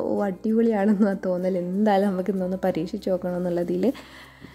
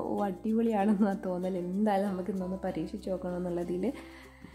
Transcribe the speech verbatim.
ഓ അടിപൊളിയാണെന്നാണ് തോന്നൽ. എന്തായാലും നമുക്ക് ഇന്നൊന്ന് പരീക്ഷിച്ച് നോക്കണം എന്നുള്ളതിൽ